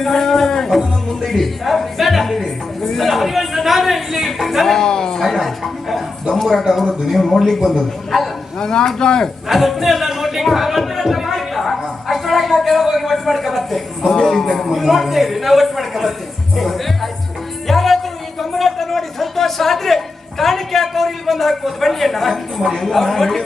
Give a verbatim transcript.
ದಮ್ಮರಾಟ ಅವರದ್ದು ನೀವು ನೋಡ್ಲಿಕ್ಕೆ ಬಂದದ್ದು ಯಾರಾದ್ರೂ ಈ ದಮ್ಮರಾಟ ನೋಡಿ ಸಂತೋಷ ಆದ್ರೆ ಕಾಣಿಕೆ ಹಾಕೋರು ಇಲ್ಲಿ ಬಂದು ಹಾಕ್ಬೋದು ಬನ್ನಿ ಅಣ್ಣ.